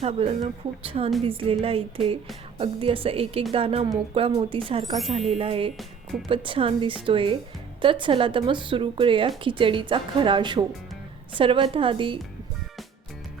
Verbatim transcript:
साबुदाणा खूप छान भिजलेला आहे. इथे अगदी असं एक एक दाणा मोकळा मोतीसारखा झालेला आहे. खूपच छान दिसतोय. तर चला तर मग सुरू करूया खिचडीचा खरा शो. सर्वात आधी